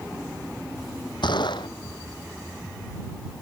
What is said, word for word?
(no speech)